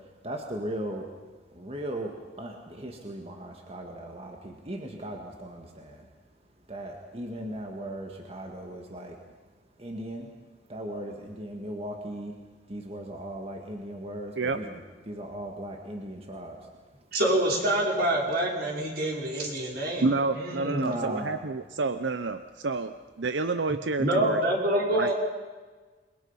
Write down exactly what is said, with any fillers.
that's the real, real uh, history behind Chicago that a lot of people, even Chicagoans, don't understand. That even that word Chicago is like Indian. That word is Indian. Milwaukee. These words are all like Indian words. Yep. These, are, these are all black Indian tribes. So it was founded by a black man and he gave it an Indian name? No, no, no, no. no. So what happened? So, no, no, no. So the Illinois Territory. No, that's what I'm going. Right?